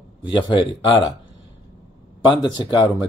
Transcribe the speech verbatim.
διαφέρει. Άρα, πάντα τσεκάρουμε